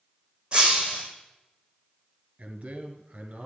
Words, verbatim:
And then I